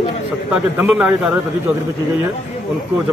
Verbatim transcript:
सत्ता के दंभ में आगे कार्रवाई प्रदीप चौधरी पे की गई है, उनको